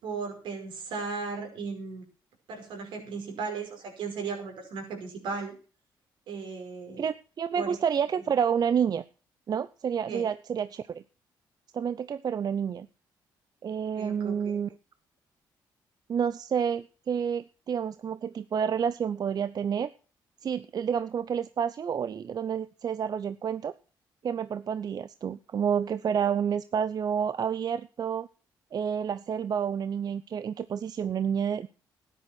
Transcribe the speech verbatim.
por pensar en personajes principales, o sea, quién sería como el personaje principal. Eh, Creo, yo me por gustaría que fuera una niña, ¿no? Sería, eh, sería, sería chévere. Justamente que fuera una niña. eh, ok, ok, Em, ok. no sé qué, digamos, como qué tipo de relación podría tener. Sí, eh, digamos, como que el espacio o el- donde se desarrolla el cuento, ¿qué me propondrías tú? Como que fuera un espacio abierto, eh, la selva o una niña, ¿en qué, en qué posición una niña de-